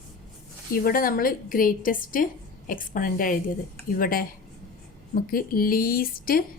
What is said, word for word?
ഇവിടെ നമ്മൾ greatest exponent എഴുതിയത്, ഇവിടെ നമുക്ക് ലീസ്റ്റ്